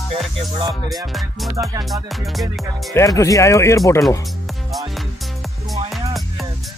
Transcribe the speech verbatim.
फिर के बड़ा फिर फिर आधा घंटा ते अगे निकल गए। फिर तुसी आए हो एयरपोर्ट लो? हां जी, इधरों आए हैं